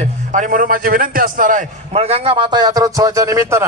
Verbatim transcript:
आणि म्हणून माझी विनंती असणार आहे, मळगंगा माता यात्रोत्सवाच्या निमित्तानं